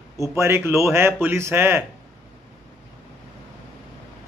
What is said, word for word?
ऊपर एक लो है, पुलिस है।